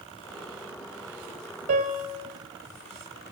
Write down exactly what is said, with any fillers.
(no speech)